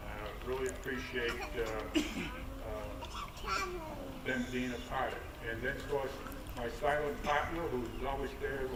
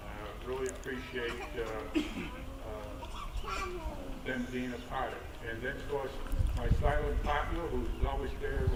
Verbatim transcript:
Uh, really appreciate uh, uh, them being a part of it. And then, of course, my silent partner, who's always there